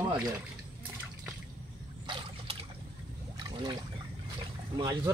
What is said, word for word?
মাছ